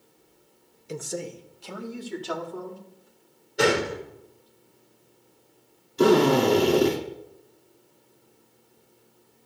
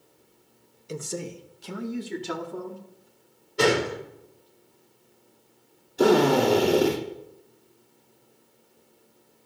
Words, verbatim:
And say, can I use your telephone?